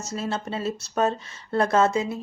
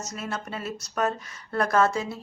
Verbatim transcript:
Vaseline अपने lips पर लगा देनी